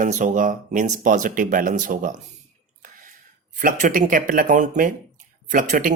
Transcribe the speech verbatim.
Balance होगा, means positive balance होगा। Fluctuating capital account में फ्लक्चुएटिंग